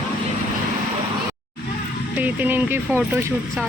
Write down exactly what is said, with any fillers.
तो इथे नेमकी फोटोशूट चालू